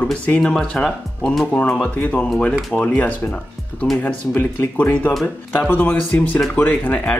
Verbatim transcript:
করবে সেই নাম্বার ছাড়া অন্য কোনো নাম্বার থেকে তোমার মোবাইলে কলই আসবে না। তো তুমি এখানে সিম্পলি ক্লিক করে নিতে হবে। তারপর তোমাকে সিম সিলেক্ট করে এখানে অ্যাড